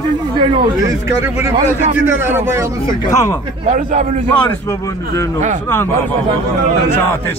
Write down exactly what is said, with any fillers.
üzerine olsun. Reis karı bunu biraz içinden arabaya alırsak. Tamam. Varis abinin üzerine. Varis babanın üzerine olsun. Anladım. Sağ